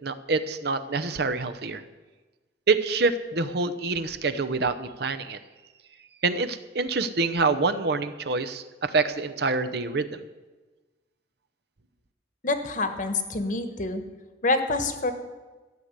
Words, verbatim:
no, it's not necessarily healthier. It shifted the whole eating schedule without me planning it. And it's interesting how one morning choice affects the entire day rhythm. That happens to me too. Breakfast for